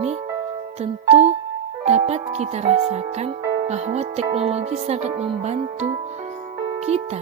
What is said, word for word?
ini tentu dapat kita rasakan bahwa teknologi sangat membantu kita